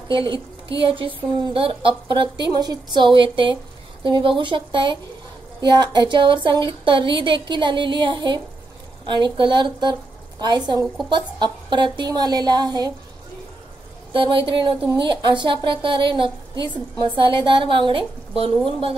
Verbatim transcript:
इतकी याची सुंदर अप्रतिम अशी चव येते. तुम्ही बघू शकताय या याच्यावर चांगली तर्री देखील आलेली आहे आणि कलर तर काय सांगू खूपच अप्रतिम आलेला आहे. तर मैत्रिणींनो, तुम्ही अशा प्रकारे नक्कीच मसालेदार बांगडे बनवून बघा.